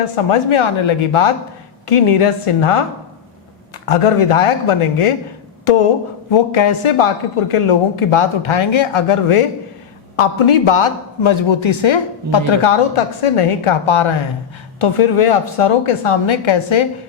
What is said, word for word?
समझ में आने लगी बात कि नीरज सिन्हा अगर विधायक बनेंगे तो वो कैसे बांकीपुर के लोगों की बात उठाएंगे अगर वे अपनी बात मजबूती से पत्रकारों तक से नहीं कह पा रहे हैं, तो फिर वे अफसरों के सामने कैसे